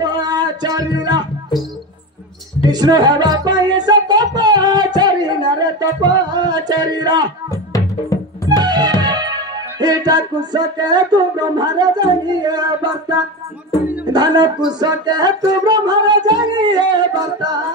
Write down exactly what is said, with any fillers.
चलिला विष्णु हवा पाए सब तपा चलिला रे तपा चलिला एटा कुसके तू ब्रह्मार जानिए बता धन कुसके तू ब्रह्मार जानिए बता।